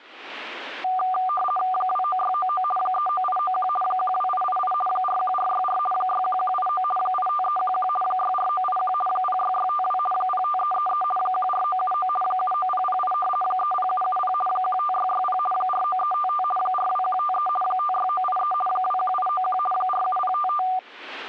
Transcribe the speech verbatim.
(no speech)